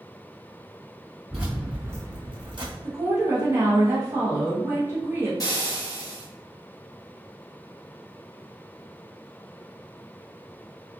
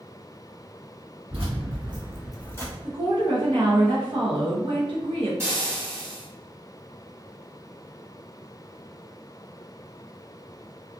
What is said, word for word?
The quarter of an hour that followed went agreeably.